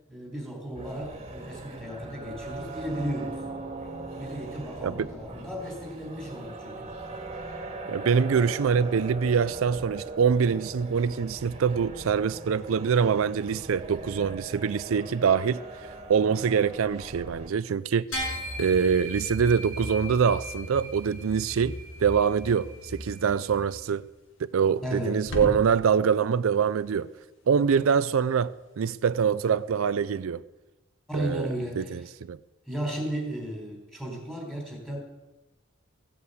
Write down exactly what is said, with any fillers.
Biz okul olarak resmi kıyafete geçiyoruz diye biliyoruz. Milli Eğitim Bakanlığı'ndan desteklenmiş oldu çünkü. Benim görüşüm hani belli bir yaştan sonra işte on birinci sınıf, on ikinci sınıfta bu serbest bırakılabilir ama bence lise dokuz on, lise bir, lise iki dahil olması gereken bir şey bence. Çünkü e, lisede de dokuz onda da aslında o dediğiniz şey devam ediyor. sekizden sonrası de, o evet. dediğiniz hormonal dalgalanma devam ediyor. on birden sonra nispeten oturaklı hale geliyor. Aynen öyle. Dediğiniz gibi. Ya şimdi e, çocuklar gerçekten